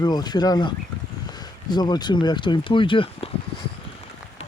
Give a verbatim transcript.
była otwierana. Zobaczymy, jak to im pójdzie.